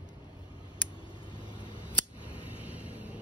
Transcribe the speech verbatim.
(no speech)